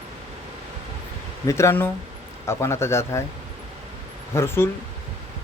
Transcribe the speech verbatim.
मित्रांनो, आपण आता जात आहे हर्सुल